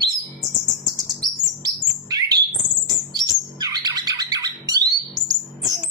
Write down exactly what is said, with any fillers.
(no speech)